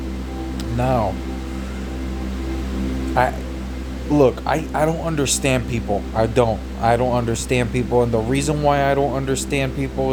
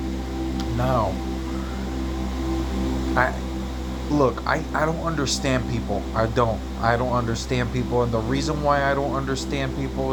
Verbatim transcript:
Now, I look, I, I don't understand people. I don't. I don't understand people. And the reason why I don't understand people